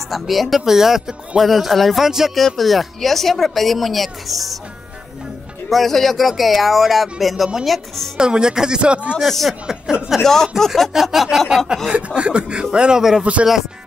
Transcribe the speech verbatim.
también. ¿Qué pedía? Bueno, en la infancia, ¿qué pedía? Yo siempre pedí muñecas. Por eso yo creo que ahora vendo muñecas. Las muñecas y todo. No. No. Bueno, pero pues se las...